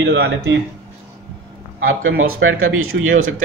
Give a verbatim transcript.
लगा लेते हैं। आपके माउस पैड का भी इशू ये हो सकता है